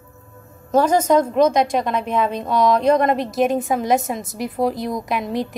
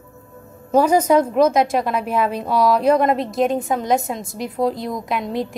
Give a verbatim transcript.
What's the self-growth that you're going to be having, or you're going to be getting some lessons before you can meet